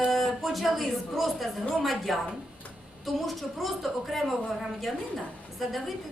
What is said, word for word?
Почали просто з громадян, тому що просто окремого громадянина задавити